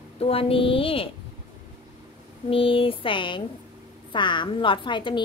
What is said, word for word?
ตัวนี้มีแสงสามหลอดไฟจะมี